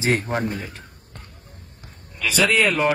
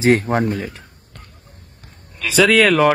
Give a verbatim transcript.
जी one minute sir. ये lot